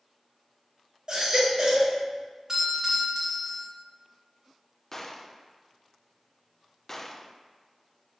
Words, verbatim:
(no speech)